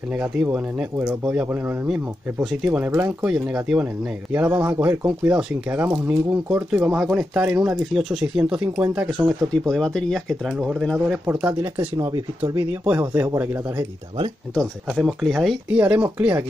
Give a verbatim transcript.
El negativo en el negro, bueno, voy a ponerlo en el mismo, el positivo en el blanco y el negativo en el negro. Y ahora vamos a coger con cuidado sin que hagamos ningún corto y vamos a conectar en una dieciocho seiscientos cincuenta, que son estos tipos de baterías que traen los ordenadores portátiles, que si no habéis visto el vídeo pues os dejo por aquí la tarjetita, ¿vale? Entonces hacemos clic ahí y haremos clic aquí.